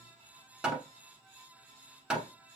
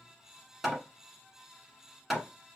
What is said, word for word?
(no speech)